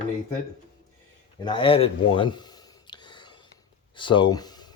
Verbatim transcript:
underneath it, and I added one. So